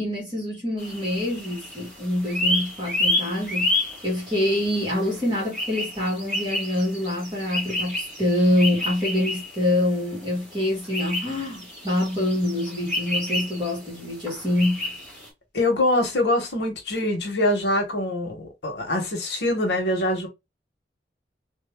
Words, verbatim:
E nesses últimos meses, em dois mil e vinte e quatro no caso, eu fiquei alucinada porque eles estavam viajando lá para o Paquistão, Afeganistão. Eu fiquei assim, ó, babando nos vídeos. Não sei se tu gosta de vídeo assim. Eu gosto, eu gosto muito de, de viajar com, assistindo, né? Viajar